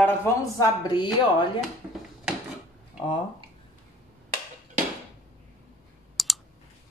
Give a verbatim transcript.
Agora vamos abrir, olha. Ó.